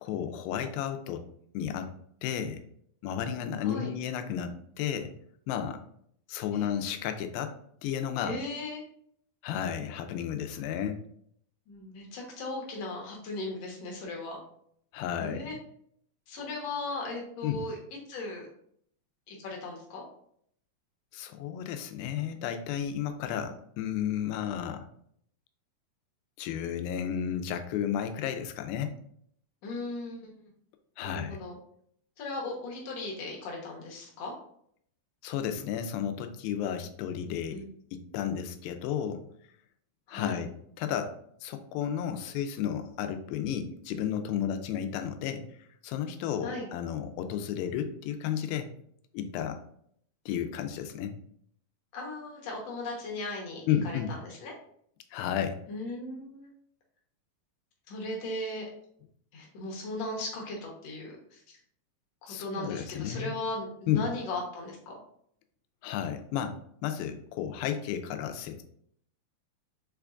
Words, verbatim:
こう、ホワイトアウトにあって、周りが何もはい。見えなくなって、まあ、遭ええ。難しかけたっていうのがええ。はい、ハプニングですね。うん、めちゃくちゃ大きなハプニングですね、それは。ええ、はい。それは、えっと、うん。いつ行かれたんですか？そうですね。だいたい今から、うーん、まあ、じゅうねん弱前くらいですかね。うーん、なはい。るほど。それはおお一人で行かれたんですか？そうですね。その時は一人でうん。行ったんですけど、はい。はい。ただ、そこのスイスのアルプに自分の友達がいたので、その人を、はい。あの、訪れるっていう感じで行ったっていう感じですね。ああ、じゃあ、お友達に会いにうん行かれたんうん。ですね。はい。うーん。それで、え、もう遭難しかけたっていうことなんそうでですけど、それすね。はうん。何があったんですか？はい。まあ、まず、こう、背景からせ